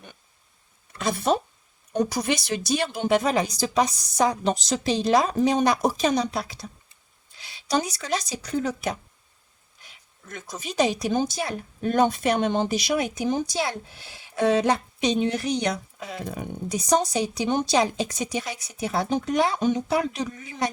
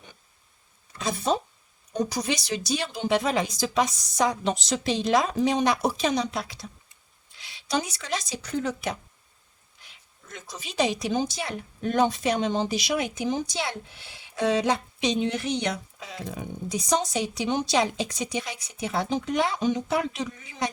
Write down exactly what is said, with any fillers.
avant, on pouvait se dire, bon ben voilà, il se passe ça dans ce pays-là, mais on n'a aucun impact. Tandis que là, c'est plus le cas. Le Covid a été mondial, l'enfermement des gens a été mondial, euh, la pénurie euh, d'essence a été mondiale, et cetera, et cetera. Donc là, on nous parle de l'humanité.